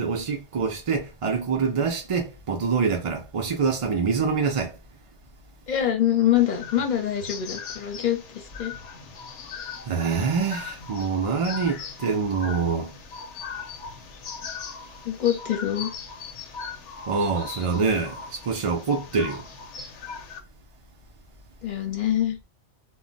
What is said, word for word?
おしっこをしてアルコール出して元通りだから、おしっこ出すために水を飲みなさい。いや、まだまだ大丈夫だからギュッてして。えー、もう何言ってんの。怒ってる？ああ、そりゃね、少しは怒ってるよ。だよね。